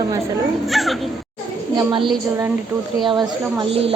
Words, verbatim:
అసలు ఇంకా మళ్ళీ చూడండి టూ త్రీ అవర్స్లో మళ్ళీ ఇలా